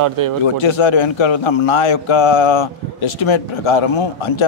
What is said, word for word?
వచ్చేసారి వెనుక నా యొక్క ఎస్టిమేట్ ప్రకారము అంచనా